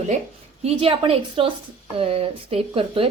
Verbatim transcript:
ही जी आपण extra step करतोय